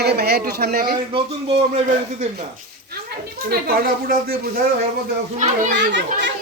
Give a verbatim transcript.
আগে ভাই একটু সামনে আগে নতুন বউ আমরা এবারে দিতে দেব না আমরা নিব না পাড়া পুড়া দিয়ে বুঝায় এর মধ্যে শুরু হয়ে যাবে